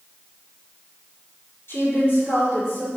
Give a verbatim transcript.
She'd been scalded so